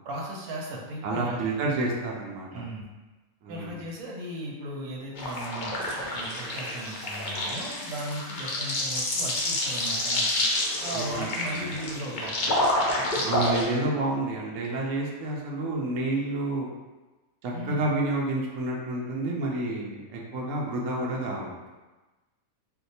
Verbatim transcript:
Process చేస్తారు. అలా purify filter జేస్తారనమాట. హ్మ్. ఆ! ప్యూరిఫై చేసి అది ఇప్పుడు ఏదైతే మనం ఇప్పుడు డిస్కస్ చేసుకున్నామో దాని నుంచి డిఫరెంట్ మోడ్స్ వాళ్ళకి ఇస్తారనమాట నెక్స్ట్. సో, ఆ వాటర్ ఓకే. మళ్ళీ రీయూజ్ అవుతాయన్నమాట. ఆ! ఇదేదో బావుంది. అంటే ఇలా జేస్తే అసలు నీళ్ళు హ్మ్. చక్కగా వినియోగించుకున్నట్టుంటుంది. మరి ఎక్కువగా వృధా గూడా గావు.